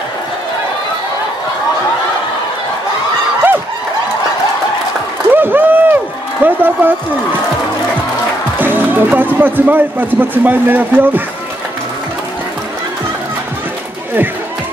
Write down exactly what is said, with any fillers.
Mandavati. Participați mai, participați mai ne avem.